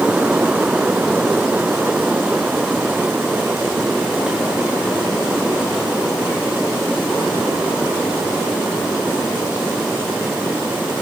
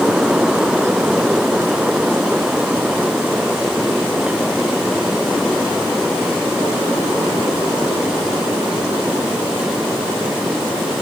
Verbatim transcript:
(no speech)